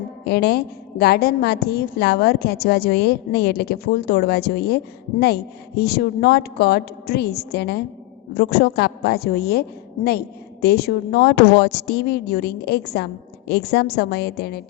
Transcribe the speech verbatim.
એણે ગાર્ડનમાંથી ફ્લાવર ખેંચવા જોઈએ નહીં, એટલે કે ફૂલ તોડવા જોઈએ નહીં. He should not cut trees, તેણે વૃક્ષો કાપવા જોઈએ નહીં. They should not watch TV during exam, exam સમયે તેણે